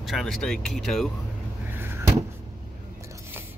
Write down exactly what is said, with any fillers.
trying to stay keto.